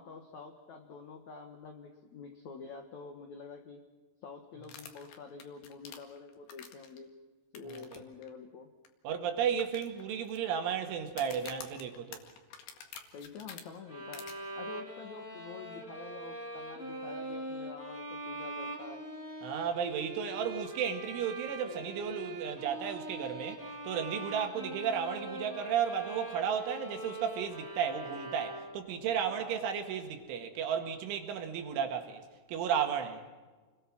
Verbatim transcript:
और साउथ का दोनों का मतलब मिक्स मिक्स हो गया, तो मुझे लगा कि साउथ के लोग बहुत सारे जो मूवी लवर है वो देखे होंगे ये सनी देओल को। और पता है ये फिल्म पूरी की पूरी रामायण से इंस्पायर्ड है, ध्यान से देखो तो। कैसे हम समझ नहीं पाए। अच्छा उसका जो रोल दिखाया गया वो खतरनाक दिखाया गया, उसमें रावण को पूजा करता है। हाँ भाई वही तो है। और उसकी एंट्री भी होती है ना जब सनी देओल जाता है उसके घर में, तो रणदीप हुड्डा आपको दिखेगा रावण की पूजा कर रहा है और बाद में वो खड़ा होता है ना, जैसे उसका फेस दिखता है वो घूमता है तो पीछे रावण के सारे फेस दिखते हैं कि और बीच में एकदम रणदीप हुड्डा का फेस कि वो रावण है।